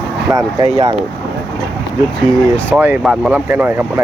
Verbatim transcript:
ร้านไก่ย่างอยู่ที่ซอยบ้านหมอลำไก่น้อยครับ